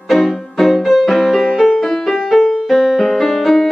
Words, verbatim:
(no speech)